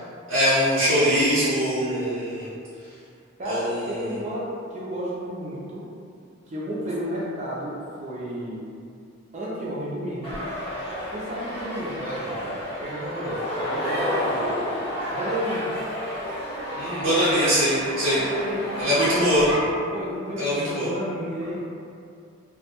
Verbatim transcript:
É um chorizo, um, é Cara, tem um. uma que eu gosto muito, que eu comprei no mercado, foi anteontem, domingo. Foi sábado ou domingo, na verdade. Perdão a memória. É bananinha. Um bananinha, sei, sei. Bananinha. Ela é muito boa. Pô, eu comprei Ela é muito boa. bananinha